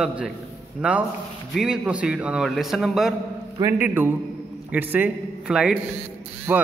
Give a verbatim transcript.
subject. Now we will proceed on our lesson number twenty-two. It's a flight work.